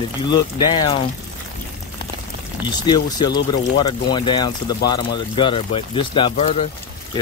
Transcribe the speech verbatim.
If you look down, you still will see a little bit of water going down to the bottom of the gutter, but this diverter